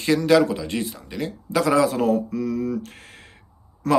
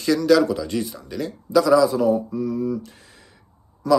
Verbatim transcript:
危険であることは事実なんでね。だから、その、うーん、ま